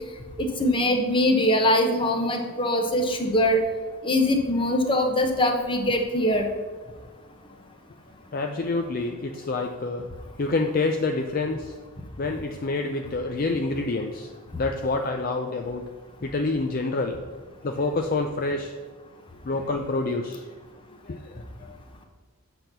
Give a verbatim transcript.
It's made me realize how much processed sugar is in most of the stuff we get here. Absolutely, it's like uh, you can taste the difference when it's made with uh, real ingredients. That's what I loved about Italy in general. The focus on fresh, local produce.